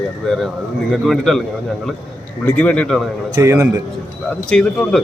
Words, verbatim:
അത് വേറെ നിങ്ങൾക്ക് വേണ്ടിയിട്ടല്ല, ഞങ്ങൾ പുള്ളിക്ക് വേണ്ടിയിട്ടാണ് ഞങ്ങൾ ചെയ്യുന്നുണ്ട്. അത് ചെയ്തിട്ടുണ്ട്.